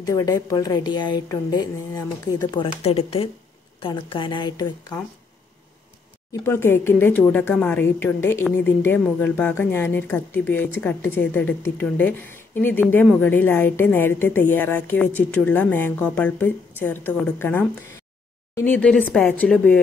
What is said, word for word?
ഇതിവിടെ ഇപ്പോൾ റെഡി ആയിട്ടുണ്ട്. നമുക്ക് ഇത് പുറത്തെടുത്ത് തണുക്കാനായിട്ട് വെക്കാം. ഇപ്പോൾ കേക്കിൻ്റെ ചൂടൊക്കെ മാറിയിട്ടുണ്ട്. ഇനി ഇതിൻ്റെ മുകൾ ഭാഗം ഞാനൊരു കത്തി ഉപയോഗിച്ച് കട്ട് ചെയ്തെടുത്തിട്ടുണ്ട്. ഇനി ഇതിൻ്റെ മുകളിലായിട്ട് നേരത്തെ തയ്യാറാക്കി വെച്ചിട്ടുള്ള മാംഗോ പൾപ്പ് ചേർത്ത് കൊടുക്കണം. ഇനി ഇതൊരു സ്പാച്ചിൽ ഉപയോഗിച്ച്